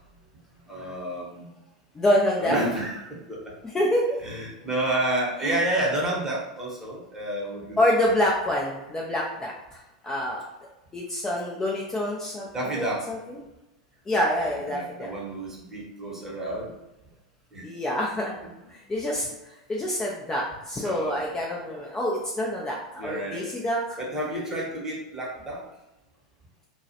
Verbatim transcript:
Um, Donald Duck. no, uh, yeah, yeah, yeah. Donald Duck also uh, would be Or the black one, the black duck. Uh, it's on Looney Tunes, Daffy something, Duck, something. Yeah, yeah, yeah, Daffy the Duck. one whose beak goes around. Yeah. you just you just said duck, so I Uh, cannot remember. Oh, it's Donald Duck you're or right. Daisy Duck. But have you tried to eat black duck?